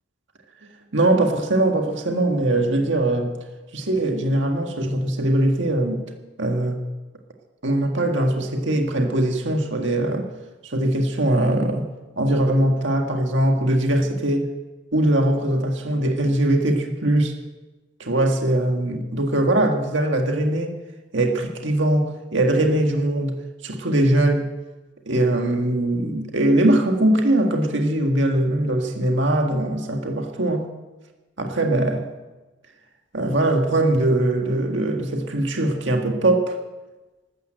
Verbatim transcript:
Non, pas forcément, pas forcément, mais euh, je veux dire, euh, tu sais, généralement, ce genre de célébrité, euh, euh, on en parle dans la société, ils prennent position sur des, euh, sur des questions euh, environnementales, par exemple, ou de diversité, ou de la représentation des L G B T Q plus. Tu vois, c'est, euh, donc euh, voilà, donc ils arrivent à drainer et à être très clivants et à drainer du monde, surtout des jeunes. Et, euh, et les marques ont compris, hein, comme je t'ai dit, ou bien le- même dans le cinéma, dans, c'est un peu partout, hein. Après, ben, euh, voilà le problème de, de- de- de cette culture qui est un peu pop.